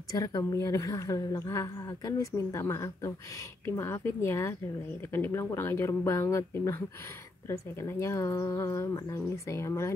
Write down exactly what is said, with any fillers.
jar kamu ya. Dia bilang, bilang haha kan wis minta maaf tuh, dimaafin ya. Dia bilang gitu kan, dia bilang kurang ajar banget, dia bilang. Terus saya kan nanya, mak nangis saya malah